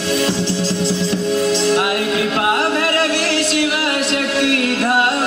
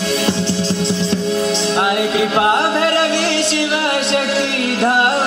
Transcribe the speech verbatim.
आई कृपा भैरवी शिव शक्ति धाम।